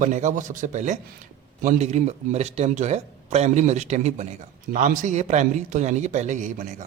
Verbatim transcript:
बनेगा वो सबसे पहले वन डिग्री मेरिस्टेम जो है प्राइमरी मेरिस्टेम ही बनेगा। नाम से ये प्राइमरी, तो यानी कि पहले यही बनेगा।